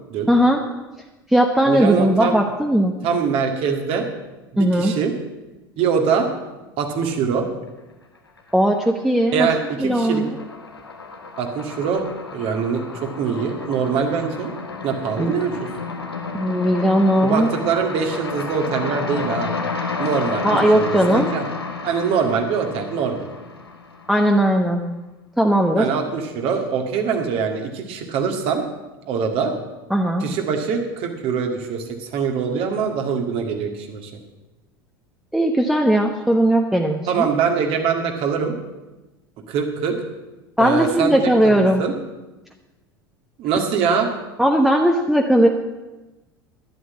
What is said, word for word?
Aha. Fiyatlar ne Böyle ama durumda? tam Baktın mı? tam merkezde Hı bir hı. kişi bir oda altmış euro. Aa çok iyi. Bak Eğer iki kişilik plan. altmış euro yani ne- çok mu iyi? Normal bence. Ne pahalı ne ucuz. Milano. Bu baktıkların beş yıldızlı oteller değil ha. Normal Ha üç yok yıldızlı. canım. Hani normal bir otel. Normal. Aynen aynen. Yani Tamamdır. altmış euro okey bence yani. iki kişi kalırsam odada Aha. kişi başı kırk euroya düşüyor. seksen euro oluyor ama daha uyguna geliyor kişi başı. İyi güzel ya. Sorun yok benim Tamam için. ben Egemen'le kalırım. kırk kırk. Ben de Ee, sen sizle tek kalıyorum. kalırsın. Nasıl ya? Abi ben de sizle kalıyorum.